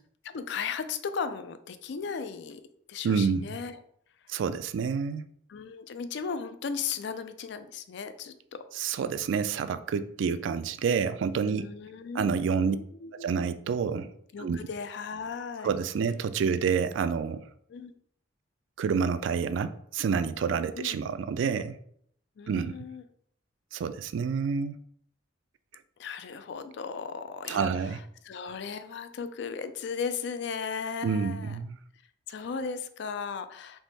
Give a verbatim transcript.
多分開発とかもできないでしょうしうん。ね。そうですね。うん、じゃ、道はほんとに砂の道なんですね、ずっと。そうですね、砂漠っていう感じで、ほんとうに、あの、よんりーん。じゃないと、うん、よくで、はい。そうですね、途中で、あのうん。車のタイヤが砂に取られうん。てしまうので、ううん、ーん。そうですね。なるほど。いや、はい。それは特別ですうね。ん。そうですか。